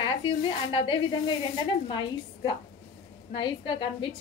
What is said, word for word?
Classy ఉంది. And అదే విధంగా ఇది ఏంటంటే నైస్గా నైస్గా కనిపించి